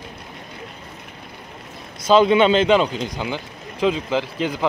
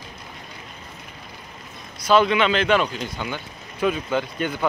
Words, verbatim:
Salgına meydan okuyor insanlar. Çocuklar gezi